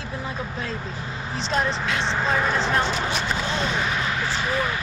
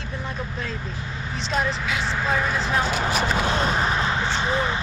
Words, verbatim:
Sleeping like a baby. He's got his pacifier in his mouth. Oh, it's horrible.